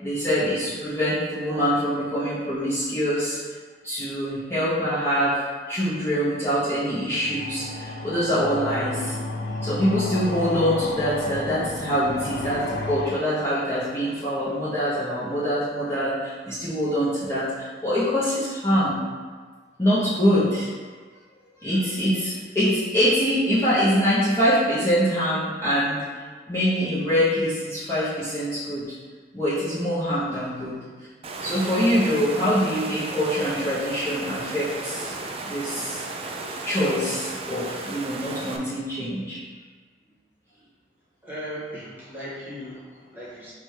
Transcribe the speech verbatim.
They said it's to prevent the woman from becoming promiscuous, to help her have children without any issues. But those are all lies. Some people still hold on to that, that that is how it is, that's the culture, that's how it has been for our mothers and our mothers' mothers. They still hold on to that. But it causes harm, not good. It's it's it's eighty, in fact it's ninety-five percent harm, and maybe in rare cases five percent good. But it is more harm than good. So for you though, how do you think culture and tradition affects this choice of you know not wanting change? Um, like you, like you